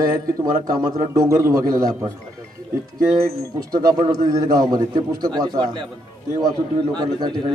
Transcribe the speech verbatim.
आहेत की तुम्हाला कामाचा डोंगर उभा केलेला आहे. आपण इतके पुस्तक आपण दिलेले गावामध्ये, ते पुस्तक वाचा, ते वाचून तुम्ही लोकांना त्या ठिकाणी